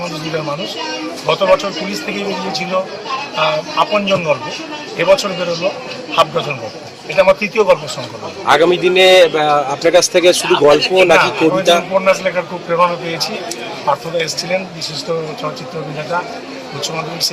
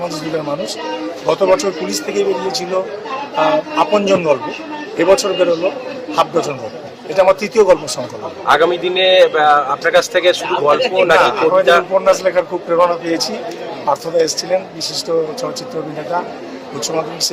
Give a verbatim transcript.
দিলের মানুষ গত বছর পুলিশ থেকে বেরিয়েছিল আপনজন গল্প, এবছর বেরোলো হাফ ডজন গল্প। এটা আমার তৃতীয় গল্প সংকলন। আগামী দিনে আপনার কাছ থেকে শুধু গল্প নাকি কবিতা উপন্যাস লেখার খুব প্রেরণা পেয়েছি। পার্থদা এসেছিলেন, বিশিষ্ট চলচ্চিত্র অভিনেতা, উচ্চ মাধ্যমিক